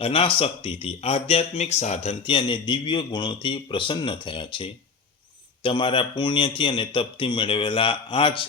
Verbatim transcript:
અનાસક્તિથી, આધ્યાત્મિક સાધનથી અને દિવ્ય ગુણોથી પ્રસન્ન થયા છે. તમારા પુણ્યથી અને તપથી મેળવેલા આ જ